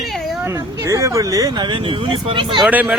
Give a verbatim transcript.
ಬೇರೆ ಬರ್ಲಿ, ನಾವೇನು ಯೂನಿಫಾರ್ಮ್ ನೋಡಿ ಮೇಡಮ್.